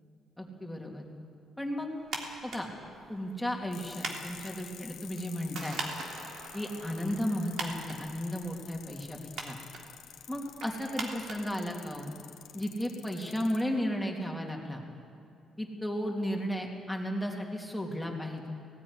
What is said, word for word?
अगदी बरोबर. पण मग बघा, तुमच्या आयुष्यात तुमच्या दृष्टीने तुम्ही जे म्हणताय, की आनंद महत्त्वाचा आहे, आनंद मोठा आहे पैशापेक्षा. मग असा कधी प्रसंग आला का हो, जिथे पैशामुळे निर्णय घ्यावा लागला, की तो निर्णय आनंदासाठी सोडला पाहिजे?